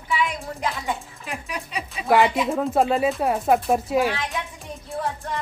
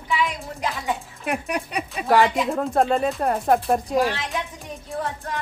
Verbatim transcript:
काय मुंड्या हल्ला गाठी धरून चाललेले सत्तरचे